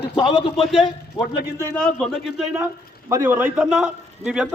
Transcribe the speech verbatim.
సావకపోతే ఒడ్ల కిందైనా జొన్న కిందైనా మరి రైతన్నా నీవెంత